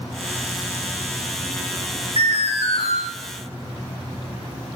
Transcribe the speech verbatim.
(no speech)